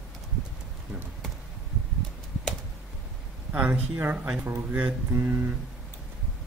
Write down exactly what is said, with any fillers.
no. And here I forget um,